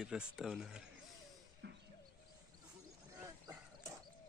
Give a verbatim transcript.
restaunar.